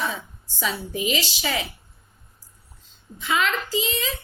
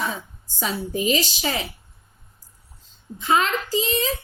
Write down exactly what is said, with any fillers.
संदेश है। भारतीय